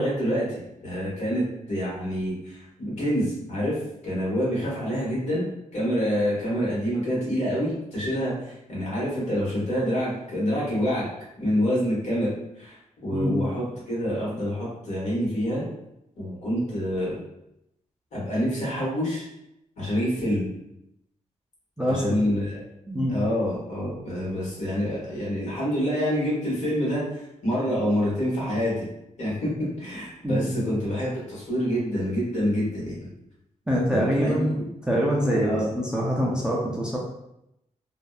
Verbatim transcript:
لغاية دلوقتي آه، كانت يعني كنز، عارف، كان ابويا بيخاف عليها جدا. كاميرا كاميرا قديمة كده تقيلة قوي، كنت اشيلها. يعني عارف انت لو شلتها دراعك دراعك يوجعك من وزن الكاميرا. و- مم. واحط كده، افضل احط عيني فيها. وكنت آه، ابقى نفسي احوش عشان اجيب فيلم. اصلا. عشان مم. اه اه ب- بس يعني يعني الحمد لله يعني جبت الفيلم ده مرة او مرتين في حياتي يعني. بس مم. كنت بحب التصوير جدا جدا جدا يعني. أنا وكمان تقريبا تقريبا زيك، بس اه أنا صراحة بصور كنت بصور